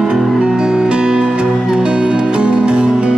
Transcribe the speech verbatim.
(no speech)